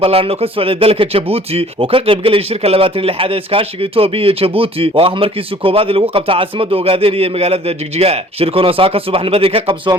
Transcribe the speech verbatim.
balaano ka socday dalka Djibouti oo ka qayb galay shirka labaatan iyo lix ee iskaashiga Itoobiya iyo Djibouti oo ah markiisii koobaad lagu qabtay caasimadda Ogaadeen iyo magaalada Jigjiga shirkuna saaka subaxnimadii ka qabsoomay